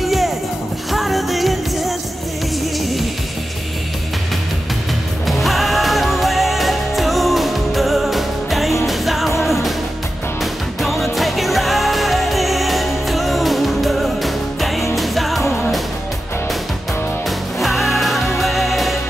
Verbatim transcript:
Yeah, the hotter the intensity. Highway to the danger zone. I'm gonna take it right into the danger zone. Highway